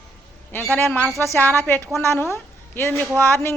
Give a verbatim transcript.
ఇంకా నేను మనసులో చాలా పెట్టుకున్నాను. ఇది మీకు వార్నింగ్.